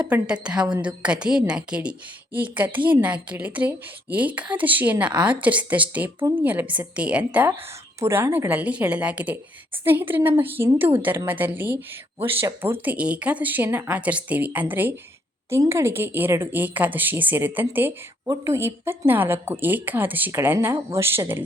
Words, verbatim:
ಬಂದಂತಹ ಒಂದು ಕಥೆಯನ್ನು ಕೇಳಿ. ಈ ಕಥೆಯನ್ನು ಕೇಳಿದರೆ ಏಕಾದಶಿಯನ್ನು ಆಚರಿಸಿದಷ್ಟೇ ಪುಣ್ಯ ಲಭಿಸುತ್ತೆ ಅಂತ ಪುರಾಣಗಳಲ್ಲಿ ಹೇಳಲಾಗಿದೆ. ಸ್ನೇಹಿತರೆ, ನಮ್ಮ ಹಿಂದೂ ಧರ್ಮದಲ್ಲಿ ವರ್ಷ ಪೂರ್ತಿ ಏಕಾದಶಿಯನ್ನು ಆಚರಿಸ್ತೀವಿ. ಅಂದರೆ ತಿಂಗಳಿಗೆ ಎರಡು ಏಕಾದಶಿ ಸೇರಿದಂತೆ ಒಟ್ಟು ಇಪ್ಪತ್ನಾಲ್ಕು ಏಕಾದಶಿಗಳನ್ನು ವರ್ಷದಲ್ಲಿ